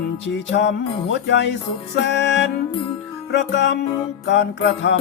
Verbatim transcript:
ชีช้ำหัวใจสุดแสนระกำการกระทำ